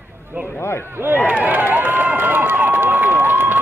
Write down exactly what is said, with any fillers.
Why?